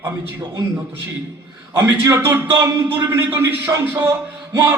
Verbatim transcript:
আমি চির উন্নতশীল, আমি চির দুর্দম দুর্বিনীত নিঃশংস